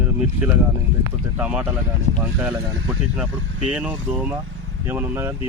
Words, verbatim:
మిర్చిలో కానీ లేకపోతే టమాటాలు కానీ వంకాయలు కానీ కొట్టించినప్పుడు పేను దోమ ఏమైనా ఉన్నా కానీ